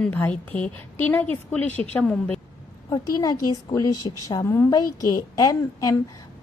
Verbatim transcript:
भाई थे। टीना की स्कूली शिक्षा मुंबई और टीना की स्कूली शिक्षा मुंबई के एम एम